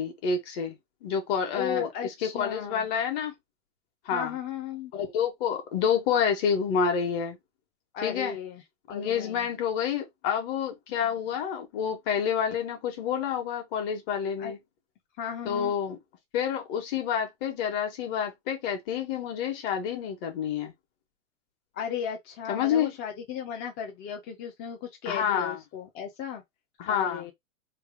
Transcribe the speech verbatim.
एक से जो को ओह! अ, इसके अच्छा। कॉलेज वाला है ना हाँ, हाँ, हाँ, हाँ, हाँ। और दो को दो को ऐसे ही घुमा रही है, ठीक है? अरे! अरे नहीं। एंगेजमेंट हो गई, अब क्या हुआ वो पहले वाले ने कुछ बोला होगा कॉलेज वाले अ, ने, हाँ, हाँ, हाँ। तो फिर उसी बात पे ज़रा-सी बात पे कहती है कि मुझे शादी नहीं करनी है। अरे! अच्छा, समझ मतलब वो गई? शादी के लिए मना कर दिया क्योंकि उसने कुछ कह दिया हाँ, उसको, ऐसा? हाँ। अरे!